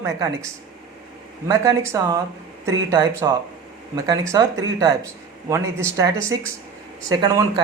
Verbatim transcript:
Mechanics. Mechanics are three types of mechanics are three types. One is the statistics, second one